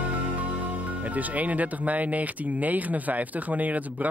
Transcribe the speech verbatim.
Het is eenendertig mei negentien negenenvijftig wanneer het